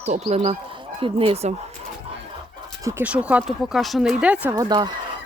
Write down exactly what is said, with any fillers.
топлена під низом. Тільки що в хату поки що не йде ця вода,